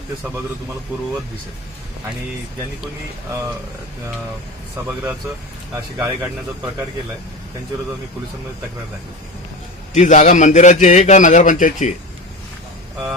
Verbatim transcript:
ते सभागृह तुम्हाला पूर्ववत दिसेल आणि ज्यांनी कोणी सभागृहाचं अशी गाळे काढण्याचा प्रकार केलाय त्यांच्याविरोधात मी पोलिसांमध्ये तक्रार दाखल केली. ती जागा मंदिराची आहे का नगरपंचायतची?